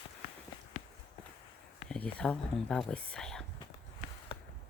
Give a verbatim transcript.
여기서 홍보하고 있어요.